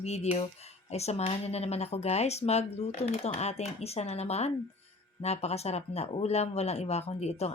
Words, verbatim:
video ay samahan niyo na naman ako guys magluto nitong ating isa na naman napakasarap na ulam. Walang iba kundi itong